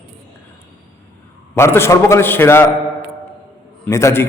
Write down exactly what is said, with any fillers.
ভারতের সর্বকালের সেরা নেতাজি